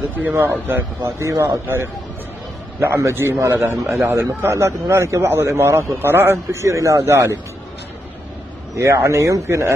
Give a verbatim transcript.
أو تاريخ فاطمة أو تاريخ نعم مجيء ما إلى هذا المكان، لكن هنالك بعض الإمارات والقرائن تشير إلى ذلك. يعني يمكن